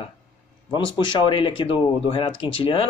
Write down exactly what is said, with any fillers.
Vamos puxar a orelha aqui do, do Renato Quintiliano.